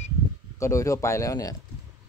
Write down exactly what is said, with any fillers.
ก็โดยทั่วไปแล้วเนี่ย